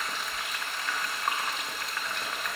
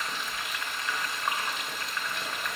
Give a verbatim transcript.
(no speech)